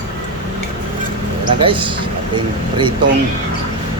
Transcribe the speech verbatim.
Ayan na guys, ating pritong